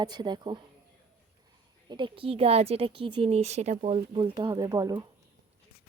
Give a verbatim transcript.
আচ্ছা দেখো এটা কি গাছ, এটা কি জিনিস সেটা বল বলতে হবে, বলো।